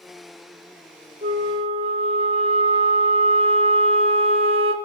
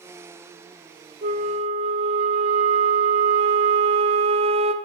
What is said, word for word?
(no speech)